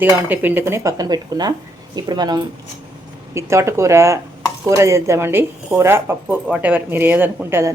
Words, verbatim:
కొద్దిగా ఉంటే పిండుకొని పక్కన పెట్టుకున్నా. ఇప్పుడు మనం ఈ తోటకూర కూర చేద్దామండి. కూర పప్పు వాటెవర్ మీరు ఏదనుకుంటే